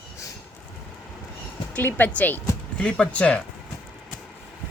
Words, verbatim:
கிளிப்பச்சை கிளிப்பச்சை